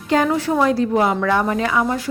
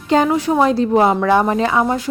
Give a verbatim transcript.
কেন সময় দিব আমরা? মানে আমার